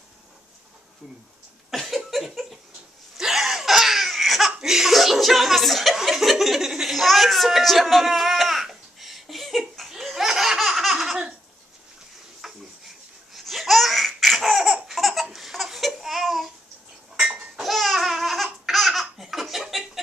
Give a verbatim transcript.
She jumps. It makes her jump.